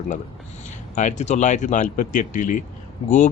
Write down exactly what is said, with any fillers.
ആയിരത്തി തൊള്ളായിരത്തി നാൽപ്പത്തി എട്ടിൽ ഗോപി